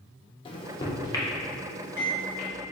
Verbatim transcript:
(no speech)